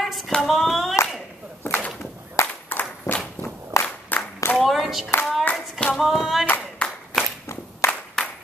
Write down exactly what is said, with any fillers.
Come on in. Orange cards, come on in.